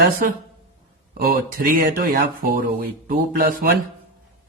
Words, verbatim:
plus और three है तो यहाँ फोर हो गई, टू प्लस वन